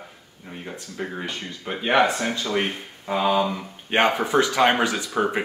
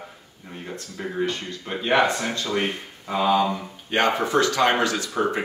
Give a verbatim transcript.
you know, you got some bigger issues. But yeah, essentially, um, yeah, for first timers, it's perfect.